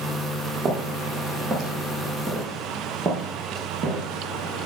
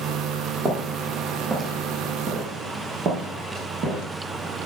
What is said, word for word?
(no speech)